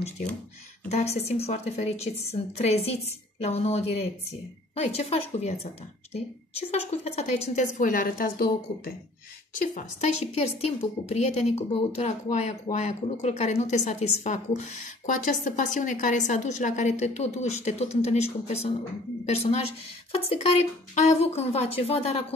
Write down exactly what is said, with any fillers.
nu știu, dar se simt foarte fericiți, sunt treziți la o nouă direcție. Băi, ce faci cu viața ta? Știi? Ce faci cu viața ta? Aici sunteți voi, le arătați două cupe. Ce faci? Stai și pierzi timpul cu prietenii, cu băutura, cu aia, cu aia, cu lucruri care nu te satisfac, cu, cu această pasiune care s-a dus, la care te tot duci, te tot întâlnești cu un person- personaj față de care ai avut cândva ceva, dar acum